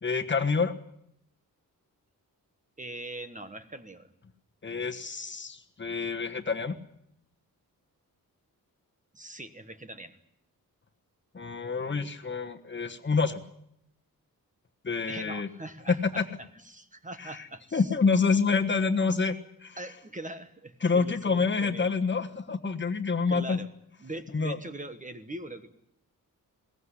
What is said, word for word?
Eh, ¿carnívoro? Eh, no, no es carnívoro. ¿Es eh, vegetariano? Sí, es vegetariano. Mm, uy, mm, es un oso. Eh, no. De... un oso es vegetariano, no sé. Claro. Creo que come vegetales, ¿no? Creo que come matas. Claro. De hecho, de No. hecho, creo que herbívoro.